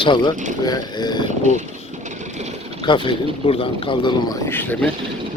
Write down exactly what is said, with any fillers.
salı ve e, bu kafenin buradan kaldırılma işlemi